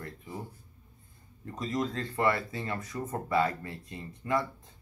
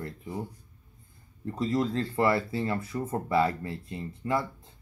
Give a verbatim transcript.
way too. You could use this for, I think, I'm sure for bag making, not